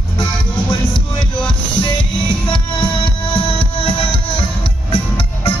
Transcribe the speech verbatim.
como el suelo a secar.